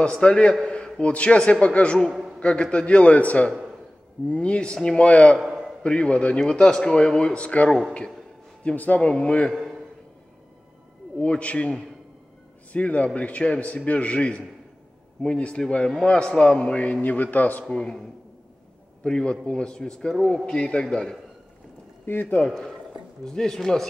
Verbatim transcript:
на столе. Вот сейчас я покажу, как это делается, не снимая привода, не вытаскивая его с коробки. Тем самым мы очень сильно облегчаем себе жизнь. Мы не сливаем масло, мы не вытаскиваем привод полностью из коробки и так далее. Итак, здесь у нас